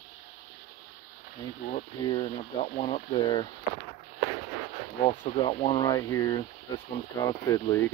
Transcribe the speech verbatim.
Ankle up here, and I've got one up there. I've also got one right here. This one's kind of fiddly.